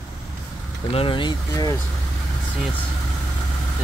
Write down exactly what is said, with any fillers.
And underneath there is, see, it's